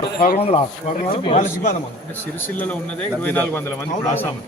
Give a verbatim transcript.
సిరిసిల్లలో ఉన్నదే ఇరవై నాలుగు వందల మంది ఆసాం